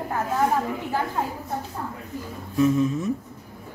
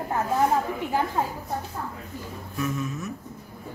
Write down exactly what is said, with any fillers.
आता आपली तिघांना ऐकत का सांग.